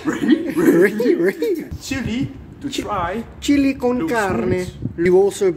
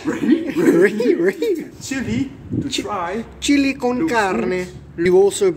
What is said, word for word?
Ready? Ready? Ready? Chili to try. Chili con carne. You also